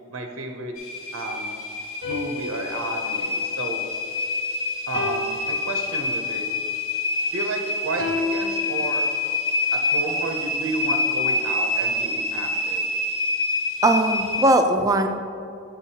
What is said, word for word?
my favorite um, movie or anime. So, um, my question would be, do you like quiet weekends or at home, or you, do you want going out and being active? Um, well, one